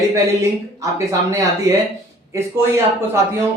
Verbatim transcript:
पहली लिंक आपके सामने आती है, इसको ही आपको साथियों